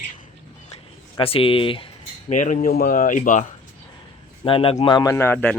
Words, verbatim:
Kasi meron yung mga iba na nagmamanada